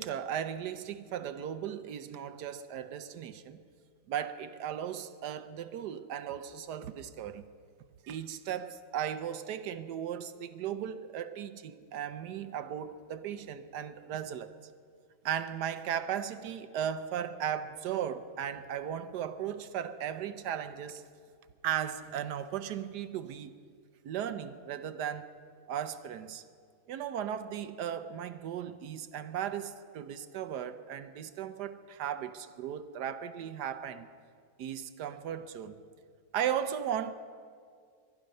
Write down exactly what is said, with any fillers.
Realistic for the global is not just a destination, but it allows uh, the tool and also self-discovery. Each step I was taken towards the global uh, teaching uh, me about the patient and resilience and my capacity uh, for absorb and I want to approach for every challenges as an opportunity to be learning rather than aspirants. You know, one of the uh, my goal is embarrassed to discover and discomfort habits growth rapidly happen is comfort zone. I also want